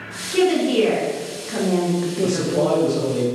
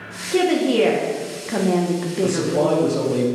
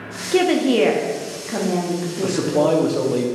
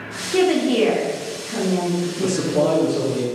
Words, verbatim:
Give it here, commanded the big. The supply was only